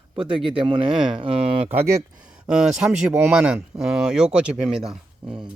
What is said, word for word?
붙었기 때문에 어, 가격 어, 삼십오만 원 어, 요 꽃이 핍니다. 음.